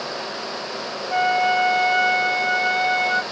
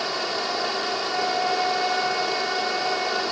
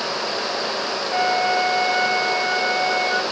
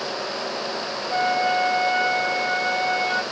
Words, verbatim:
(no speech)